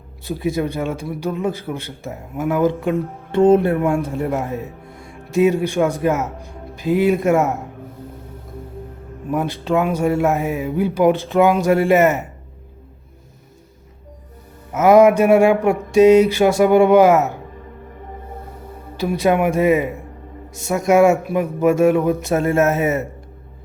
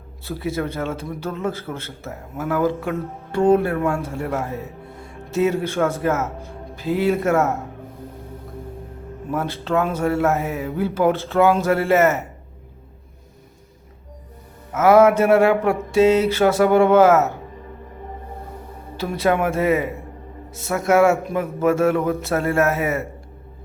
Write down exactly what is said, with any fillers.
चुकीच्या विचाराला तुम्ही दुर्लक्ष करू शकता. मनावर कंट्रोल निर्माण झालेला आहे. दीर्घ श्वास घ्या, फील करा. मन स्ट्रॉंग झालेलं आहे, विल पॉवर स्ट्रॉंग झालेली आहे. आज येणाऱ्या प्रत्येक श्वासाबरोबर तुमच्यामध्ये सकारात्मक बदल होत चाललेले आहेत.